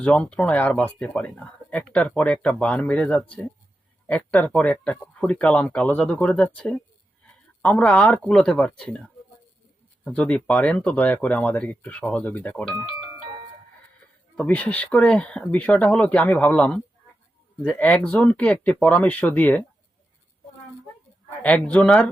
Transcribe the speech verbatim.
যন্ত্রণায় আর বাঁচতে পারি না। একটার পরে একটা বান মেরে যাচ্ছে, একটার পরে একটা কুফরি কালাম কালো জাদু করে যাচ্ছে। আমরা আর কুলাতে পারছি না। যদি পারেন তো দয়া করে আমাদেরকে একটু সহযোগিতা করেন। তো বিশেষ করে বিষয়টা হলো কি, আমি ভাবলাম যে একজনকে একটি পরামর্শ দিয়ে একজনার